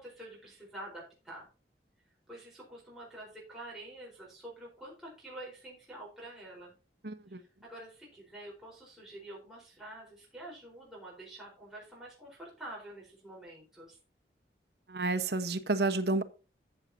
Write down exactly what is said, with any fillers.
aconteceu de precisar adaptar, pois isso costuma trazer clareza sobre o quanto aquilo é essencial para ela. Uhum. Agora, se quiser, eu posso sugerir algumas frases que ajudam a deixar a conversa mais confortável nesses momentos. Ah, essas dicas ajudam.